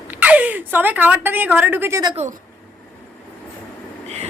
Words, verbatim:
সবে খাবারটা নিয়ে ঘরে ঢুকেছে দেখো।